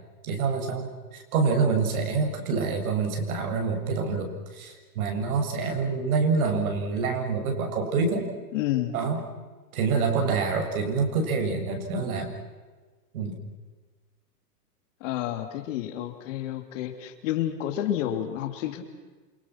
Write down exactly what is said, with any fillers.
Vậy thôi là xong. Có nghĩa là mình sẽ khích lệ và mình sẽ tạo ra một cái động lực mà nó sẽ nó giống như là mình lăn một cái quả cầu tuyết ấy. Ừm. Đó, thì nó đã có đà rồi thì nó cứ theo vậy là thì nó làm. Ừm. Ờ, thế thì ô kê, ô kê. Nhưng có rất nhiều học sinh khác